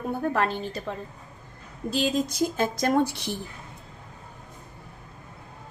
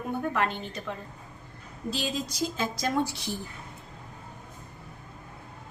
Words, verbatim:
এরকমভাবে বানিয়ে নিতে পারো। দিয়ে দিচ্ছি এক চামচ ঘি।